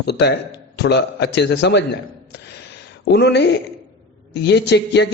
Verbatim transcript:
होता है, थोड़ा अच्छे से समझना है। उन्होंने ये चेक किया कि